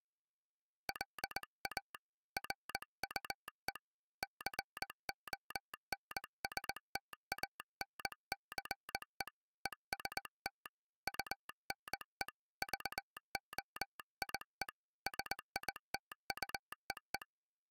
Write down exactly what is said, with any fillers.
(no speech)